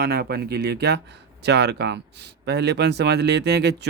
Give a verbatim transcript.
अपन के लिए क्या, चार काम। पहले अपन समझ लेते हैं कि